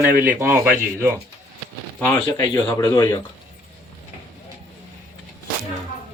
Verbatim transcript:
બનાવી લઈ પાઉં ભાજી. જો પાઉં શેકાઈ ગયો આપણે. જો એક